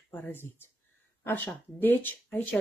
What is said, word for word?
parazit. Așa, deci aici